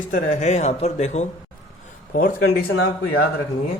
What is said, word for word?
इस तरह है। यहाँ पर देखो फोर्थ कंडीशन आपको याद रखनी है